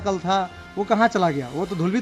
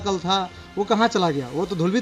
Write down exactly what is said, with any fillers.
कल था वो कहाँ चला गया, वो तो धुलवी